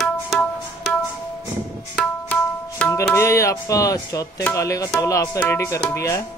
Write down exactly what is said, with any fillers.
शंकर भैया ये आपका चौथे काले का तबला आपका रेडी कर दिया है।